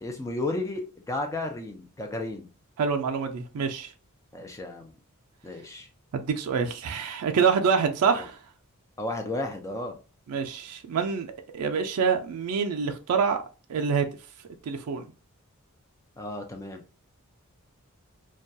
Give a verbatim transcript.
اسمه يوري جاجارين جاجارين. حلوه المعلومه دي. ماشي ماشي يا عم ماشي. هديك سؤال كده. واحد واحد صح؟ اه واحد واحد اه ماشي. من يا باشا مين اللي اخترع الهاتف التليفون؟ اه تمام.